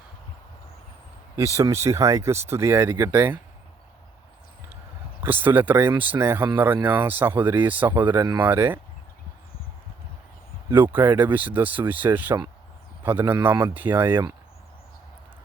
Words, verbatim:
ഈശോ മിശിഹായ്ക്ക് സ്തുതിയായിരിക്കട്ടെ. ക്രിസ്തുവിലെത്രയും സ്നേഹം നിറഞ്ഞ സഹോദരീ സഹോദരന്മാരെ, ലൂക്കായുടെ വിശുദ്ധ സുവിശേഷം പതിനൊന്നാം അധ്യായം